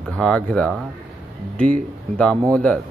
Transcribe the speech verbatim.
Ghaghara, D Damodar.